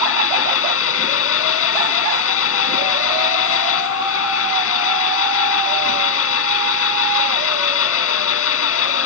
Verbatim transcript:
(no speech)